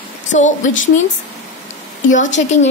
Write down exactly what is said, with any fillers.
So which means you're checking